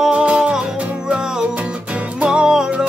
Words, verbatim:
road tomorrow.